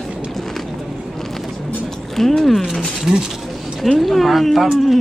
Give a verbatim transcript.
Hmm. Hmm. Mantap.